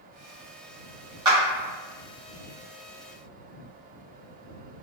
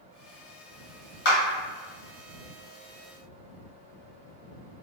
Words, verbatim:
(no speech)